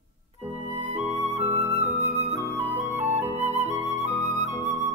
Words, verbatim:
(no speech)